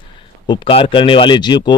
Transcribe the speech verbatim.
उपकार करने वाले जीव को